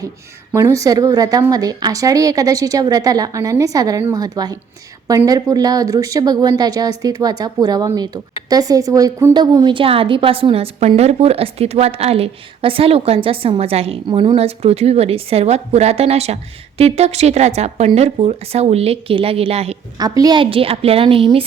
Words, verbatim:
म्हणून सर्व व्रतांमध्ये आषाढी एकादशीच्या व्रताला अनन्यसाधारण महत्त्व आहे. पंढरपूरला अदृश्य भगवंताच्या अस्तित्वाचा पुरावा मिळतो. तसेच वैकुंठ भूमीच्या आधीपासूनच पंढरपूर अस्तित्वात आले असा लोकांचा समज आहे. म्हणूनच पृथ्वीवरील सर्वात पुरातन अशा तीर्थक्षेत्राचा पंढरपूर असा उल्लेख केला गेला आहे. आपली आजी आपल्याला नेहमी